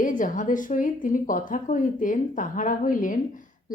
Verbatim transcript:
যাহাদের সহিত তিনি কথা কহিতেন তাহারা হইলেন